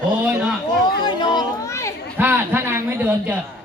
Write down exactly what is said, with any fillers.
โอ้ยเนาะถ้าถ้านางไม่เดินจะ